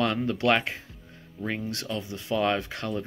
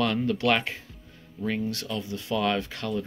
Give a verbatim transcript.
One, the black rings of the five coloured